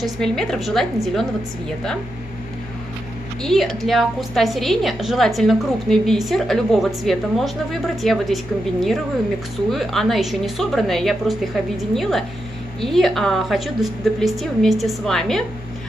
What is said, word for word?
шесть миллиметров, желательно зеленого цвета. И для куста сирени желательно крупный бисер, любого цвета можно выбрать. Я вот здесь комбинирую, миксую. Она еще не собранная, я просто их объединила. И а, хочу доплести вместе с вами.